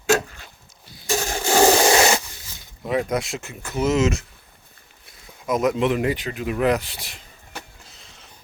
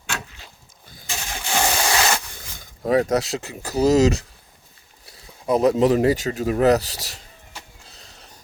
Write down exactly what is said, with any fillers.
Alright, that should conclude. I'll let Mother Nature do the rest.